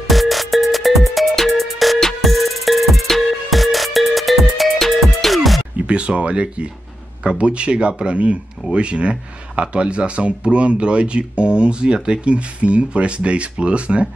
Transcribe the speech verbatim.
E pessoal, olha aqui, acabou de chegar pra mim hoje, né, atualização pro Android onze, até que enfim, pro S dez Plus, né.